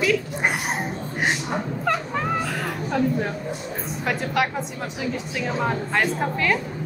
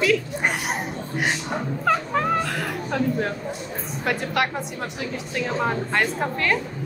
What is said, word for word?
Kann nicht mehr. Falls ihr fragt, was ich immer trinke, ich trinke immer einen Eiskaffee.